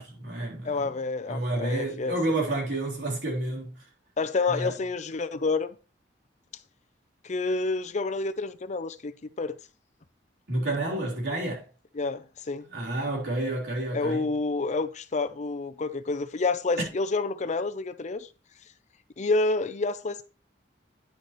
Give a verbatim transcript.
não é? É o A B, É o ok, A B, é o F S. Vila Franquense, basicamente. Acho que tem lá, eles Eh, têm um jogador que jogava na Liga três no Canelas, que é aqui perto. no Canelas, de Gaia. Yeah, sim. Ah, ok, ok, É ok. o, é o Gustavo, qualquer coisa. E a Celeste, ele jogava no Canelas, Liga três, e, a e a Celeste